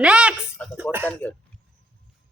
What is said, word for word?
Next.